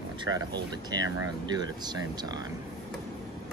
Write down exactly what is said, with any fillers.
I'll try to hold the camera and do it at the same time.